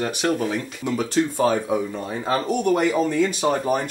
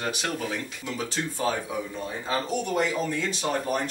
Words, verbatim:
Silverlink number two five oh nine, and all the way on the inside line